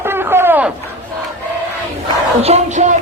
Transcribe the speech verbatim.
সংসদ